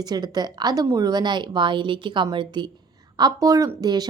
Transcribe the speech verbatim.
ച്ചെടുത്ത് അത് മുഴുവനായി വായിലേക്ക് കമഴ്ത്തി. അപ്പോഴും ദേഷ്യം